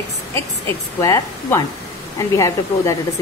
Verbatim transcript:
x, x, x square one. And we have to prove that it is